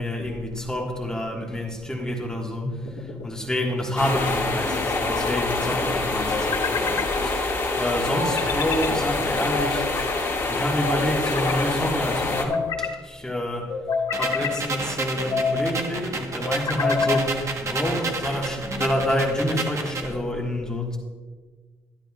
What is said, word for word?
irgendwie zockt oder mit mir ins Gym geht oder so. Und deswegen, und das habe ich meistens, deswegen zockt ich meistens. Äh, sonst, Bro, ich sag dir ehrlich, ich habe mir überlegt, so ein neues Hobby anzufangen. Ich äh, habe letztens äh, mit einem Kollegen geredet und der meinte halt so, Bro, da dein Gym ist heute, also in so